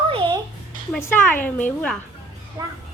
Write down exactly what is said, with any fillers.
ဟုတ်လေမစရမေးဘူးလားလား